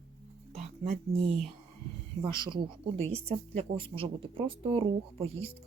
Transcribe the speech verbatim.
так, на дні ваш рух кудись. Це для когось може бути просто рух, поїздка